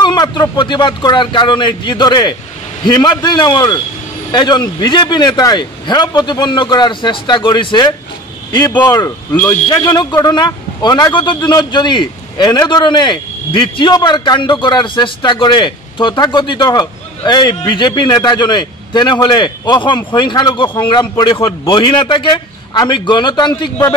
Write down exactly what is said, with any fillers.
মাত্র প্রতিবাদ করার কারণে যি ধরে হিমাদ্রি নামৰ এজন বিজেপি নেতাই হেয় প্রতিপন্ন করার চেষ্টা করেছে ই বৰ লজ্জাজনক ঘটনা। অনাগত দিনত যদি এনেধৰণে দ্বিতীয়বার কাণ্ড করার চেষ্টা করে তথাকথিত এই বিজেপি নেতাজনে তেনেহলে অসম সংখ্যালঘু সংগ্রাম পৰিষদ বহি নাথাকে। আমি গণতান্ত্রিকভাবে